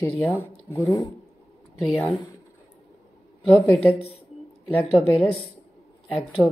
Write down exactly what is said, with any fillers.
bacteria, Guru, prion, Prophytex, Lactobacillus, Acto